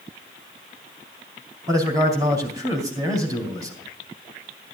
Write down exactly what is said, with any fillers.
But as regards knowledge of truths, there is a dualism.